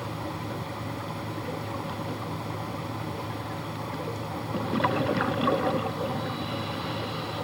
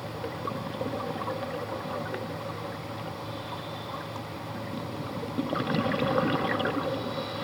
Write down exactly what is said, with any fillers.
(no speech)